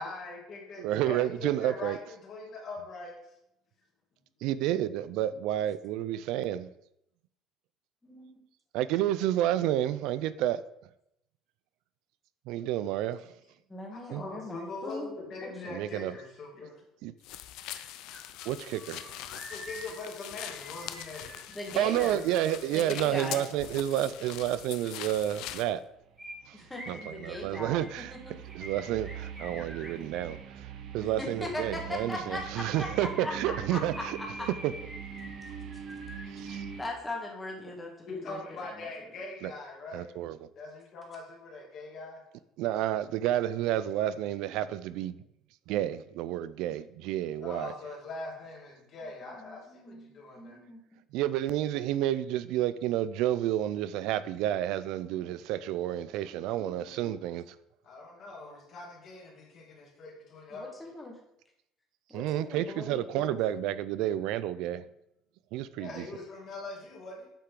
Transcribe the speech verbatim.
I kicked it. right, Yeah, right he between kicked the it right uprights. between the uprights. He did, but why? What are we saying? I can use his last name. I get that. What are you doing, Mario? Let me order Oh, my well, food. well, there's You that making a kicker. So you, which kicker? the kicker for the Commanders. What was his name? The Oh no, gator. yeah, The yeah, gay no. His guy. last name, his last, his last name is uh, that. No, I'm The playing. gay Last name, guy. his last name. I don't want to get written down. His last name is Gay. I understand. That sounded worthy enough to be You talking about that gay guy, That- right? That's horrible. That's what you talking about, Super, that gay guy? Nah, the guy that, who has a last name that happens to be gay. The word gay, G A Y. Oh, so his last name is gay. I, I see what you're doing there. Yeah, but it means that he maybe just be like, you know, jovial and just a happy guy. It has nothing to do with his sexual orientation. I don't want to assume things. I don't know. It's kind of gay to be kicking it straight between the What's in the what's Mm, in the Patriots had a bowl? cornerback back in the day, Randall Gay. He was pretty Yeah, he decent. was from L S U, wasn't he?